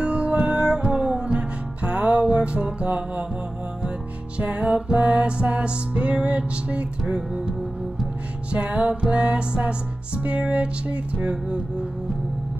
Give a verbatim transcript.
our own powerful God shall bless us spiritually through, shall bless us spiritually through.